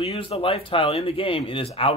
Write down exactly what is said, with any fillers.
use the life tile in the game, it is out